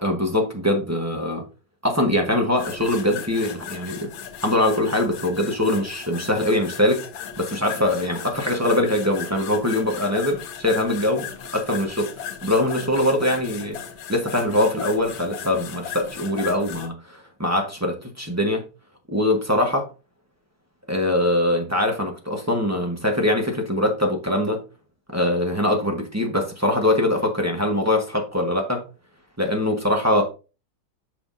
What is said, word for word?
آه، بالظبط بجد. آه، اصلا يعني فاهم اللي هو الشغل بجد فيه يعني الحمد لله على كل حال، بس هو بجد الشغل مش مش سهل قوي يعني مش سالك. بس مش عارفه يعني اكتر حاجه شغاله بالي هي الجو، فاهم اللي هو كل يوم ببقى نازل شايل هم الجو اكتر من الشغل. برغم ان الشغل برضه يعني لسه فاهم اللي هو في الاول، فلسه ما فتحتش اموري بقى وما ما قعدتش بدات تفتش الدنيا. وبصراحه آه انت عارف انا كنت اصلا مسافر، يعني فكره المرتب والكلام ده آه هنا اكبر بكتير. بس بصراحه دلوقتي بدأ افكر يعني هل الموضوع يستحق ولا لا، لانه بصراحه